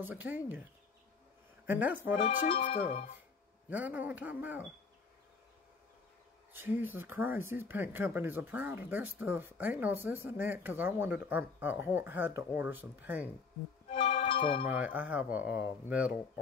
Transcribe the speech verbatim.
a king. And that's for the cheap stuff. Y'all know what I'm talking about? Jesus Christ, these paint companies are proud of their stuff. Ain't no sense in that, because I wanted, I, I had to order some paint for my, I have a uh, metal